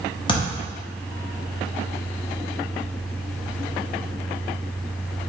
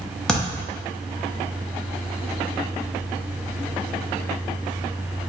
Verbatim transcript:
(no speech)